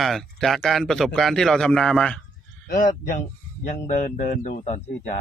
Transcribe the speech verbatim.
จากการประสบการณ์ที่เราทำนามาเออยังยังเดินเดินดูตอนที่จะ